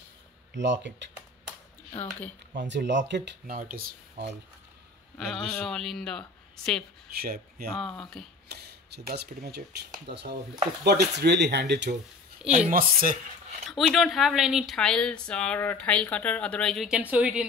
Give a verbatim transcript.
lock it. Okay. Once you lock it, now it is all like uh, this all in the safe shape. Yeah. Oh, okay. So that's pretty much it. That's how. It, but it's really handy tool. Yes. I must say. We don't have any tiles or a tile cutter. Otherwise, we can sew it in.